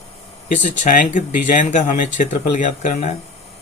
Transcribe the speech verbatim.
इस छायांकित डिजाइन का हमें क्षेत्रफल ज्ञात करना है।